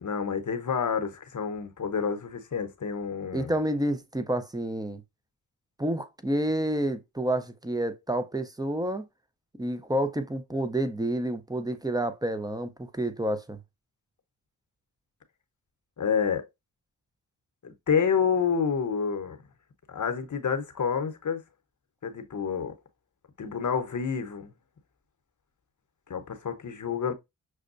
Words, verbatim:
Não, mas tem vários que são poderosos o suficientes. Tem um. Então me diz, tipo assim, por que tu acha que é tal pessoa e qual tipo o poder dele, o poder que ele é apelão, por que tu acha? É, tem o. As entidades cósmicas, que é tipo o Tribunal Vivo, que é o pessoal que julga